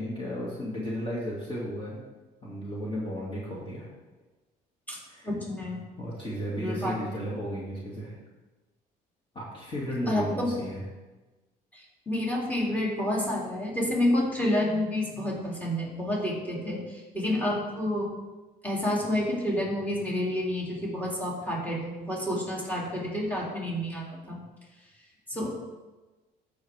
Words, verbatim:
ये क्या है, बस डिजिटलाइज जब से हुआ है हम लोगों ने बॉन्ड ही खो दिया। सच में। और चीज़ें भी ये जैसी बात तो डिजिटल है हो गई हैं चीज़ें। आपकी फेवरेट और मूवी अब कौन तो सी है? मेरा फ़ेवरेट बहुत सारा है, जैसे मेरे को थ्रिलर मूवीज़ बहुत पसंद है, बहुत देखते थे। लेकिन अब एहसास हुआ है कि थ्रिलर मूवीज़ मेरे लिए नहीं है क्योंकि बहुत सॉफ्ट हार्टेड है, बहुत सोचना स्टार्ट कर देते थे, रात में नींद नहीं आता था। सो